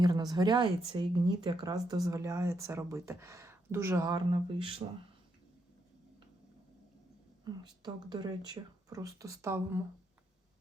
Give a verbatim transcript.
Мірно згоряється, і гніт якраз дозволяє це робити. Дуже гарно вийшло. Ось так, до речі, просто ставимо